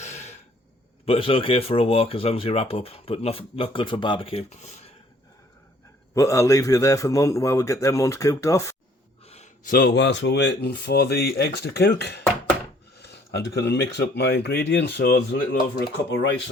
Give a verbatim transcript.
But it's okay for a walk as long as you wrap up, but not, not good for barbecue. But I'll leave you there for the moment while we get them ones cooked off. So whilst we're waiting for the eggs to cook, I'm just going to mix up my ingredients. So there's a little over a cup of rice